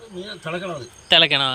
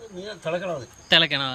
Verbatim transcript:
തലക്കണ